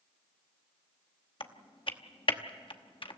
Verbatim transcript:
(no speech)